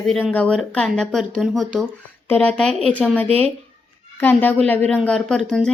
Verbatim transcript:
गुलाबी रंगावर कांदा परतून होतो. तर आता याच्यामध्ये कांदा गुलाबी रंगावर परतून